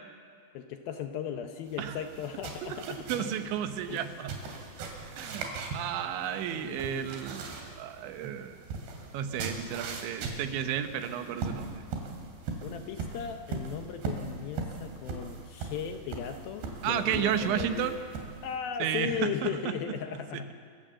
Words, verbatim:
El que está sentado en la silla, exacto. No sé cómo se llama. Ay, el... No sé, sinceramente. Sé quién es él, pero no me acuerdo su nombre. Una pista, el nombre comienza con G de gato. Ah, ok, George Washington. Ah, sí. Sí. Sí.